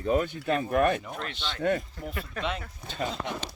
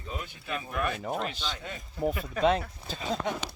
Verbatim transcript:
Guys, you've done great. Nice. Yeah. More for the bank.